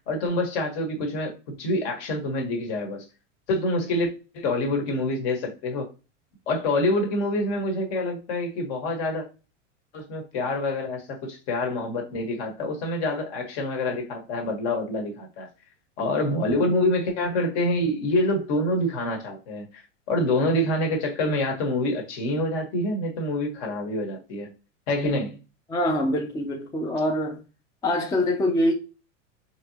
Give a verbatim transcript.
और तुम बस चाहते हो कि कुछ में कुछ भी एक्शन तुम्हें दिख जाए बस, तो तुम उसके लिए टॉलीवुड की मूवीज देख सकते हो। और टॉलीवुड की मूवीज में मुझे क्या लगता है कि बहुत ज्यादा उसमें प्यार वगैरह ऐसा कुछ प्यार मोहब्बत नहीं दिखाता, उस समय ज्यादा एक्शन वगैरह दिखाता है, बदला बदला दिखाता है। और बॉलीवुड मूवी में क्या करते हैं, ये लोग दोनों दिखाना चाहते हैं, और दोनों दिखाने के चक्कर में या तो मूवी अच्छी ही हो जाती है, नहीं तो मूवी खराब ही हो जाती है है कि नहीं? हाँ हाँ, बिल्कुल बिल्कुल। और आजकल देखो यही